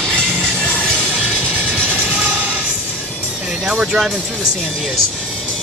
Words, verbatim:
Okay, now we're driving through the sand dunes.